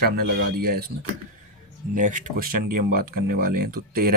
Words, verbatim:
हमने लगा दिया है इसमें। नेक्स्ट क्वेश्चन की हम बात करने वाले हैं। तो तेरह